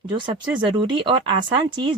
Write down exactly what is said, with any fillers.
जो सबसे ज़रूरी और आसान चीज़